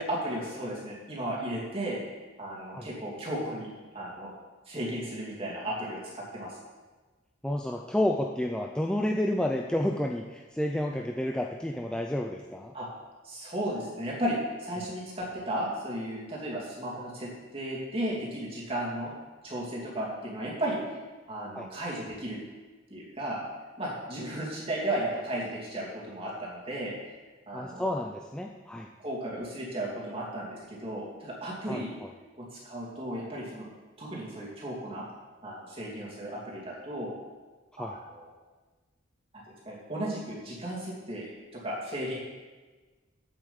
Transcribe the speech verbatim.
アプリをそうですね、今は入れて、あの結構強固にあの制限するみたいなアプリを使ってます。もうその強固っていうのはどのレベルまで強固に制限をかけてるかって聞いても大丈夫ですか？あ、そうですね。やっぱり最初に使ってた、そういう、例えばスマホの設定でできる時間の調整とかっていうのは、やっぱりあのはい。解除できるっていうか、まあ、自分自体ではやっぱ解除できちゃうこともあったので、あ、あそうなんのですね。はい。効果が薄れちゃうこともあったんですけど、ただアプはいはい。リを使うと、やっぱりその、特にそういう強固なあの制限をするアプリだと、はい。あの、なんていうんですかね、同じく時間設定とか制限